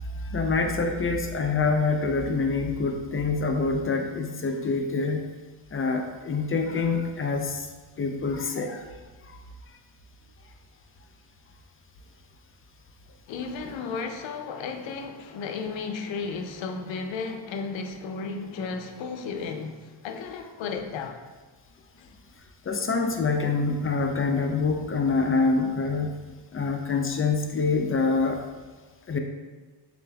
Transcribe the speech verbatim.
The night circus, I have heard that many good things about that. It's a detail, uh, intaking as people say. Even more so, I think the imagery is so vivid and the story just pulls you in. I couldn't put it down. That sounds like an uh, kind of book, and I am uh, uh, consciously the